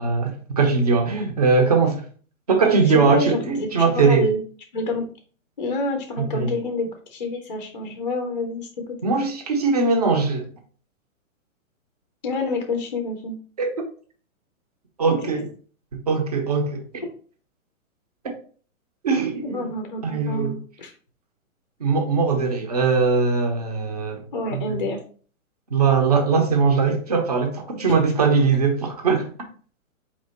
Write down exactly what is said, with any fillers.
Heu, pourquoi tu le dis, ouais? Heu, comment ça? Pourquoi tu le dis, Tu ouais? Tu tu tu tu m'as fait rire. parles tu parles comme non, tu parles comme OK. quelqu'un de cultivé, ça change. Ouais, ouais, vas-y, je t'écoute. Moi, je suis cultivé maintenant, je Ouais, non, mais continue, continue. OK, OK, OK. Non, n'importe Aïe, quoi. aïe, aïe. Mo mort de rire. Heu, Ouais, M D R. là là là, c'est bon, j'arrive plus à parler. Pourquoi tu m'as déstabilisé? Pourquoi?